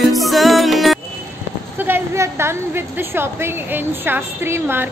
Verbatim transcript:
So guys, we are done with the shopping in Shastri Market.